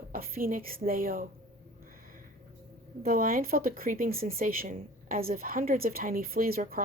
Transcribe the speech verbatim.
a phoenix Leo. The lion felt a creeping sensation, as if hundreds of tiny fleas were crawling